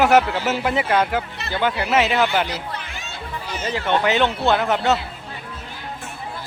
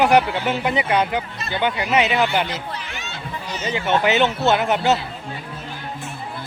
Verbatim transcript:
ครับกับเบื้องบรรยากาศครับเดี๋ยวมาแข่งในนะครับแบบนี้เดี๋ยวจะเข้าไปลงครัวนะครับเนาะ